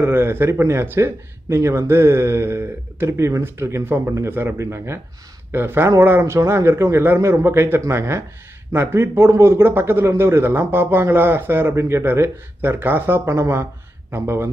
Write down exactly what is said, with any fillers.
சரி பண்ணியாச்சு, நீங்கள் வந்து திருப்பி மினிஸ்டருக்கு இன்ஃபார்ம் பண்ணுங்கள் சார் அப்படின்னாங்க. ஃபேன் ஓட ஆரம்பிச்சோன்னா அங்கே இருக்கவங்க எல்லாருமே ரொம்ப கை தட்டினாங்க. நான் ட்வீட் போடும்போது கூட பக்கத்தில் இருந்தவர் இதெல்லாம் பார்ப்பாங்களா சார் அப்படின்னு கேட்டார். சார் காசா பணமா, நம்ம வந்து